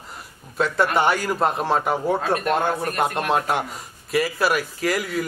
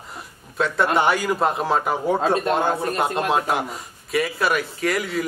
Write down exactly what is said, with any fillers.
பெத்த தாயின்னு பார்க்க மாட்டான், ரோட்ல போறவங்கன்னு பார்க்க மாட்டான், கேட்கற கேள்வி